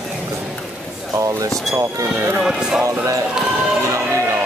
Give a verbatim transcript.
All this talking and all of that, you don't need all